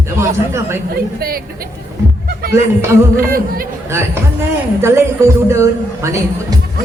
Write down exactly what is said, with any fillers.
เดี๋ยวบอกฉันกลับไปเล่นเออได้ท่านแน่จะเล่นกูดูเดินมานี่